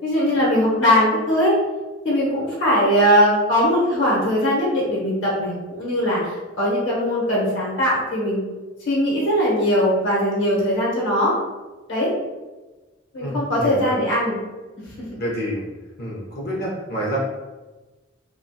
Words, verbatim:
Ví dụ như là mình học đàn các thứ ấy, thì mình cũng phải, ờ, có một khoảng thời gian nhất định để mình tập này, cũng như là có những cái môn cần sáng tạo thì mình suy nghĩ rất là nhiều và dành nhiều thời gian cho nó. Đấy, mình không Ừm, có mình thời hiểu gian rồi. để ăn. Vậy thì ừm, không biết nhá, ngoài ra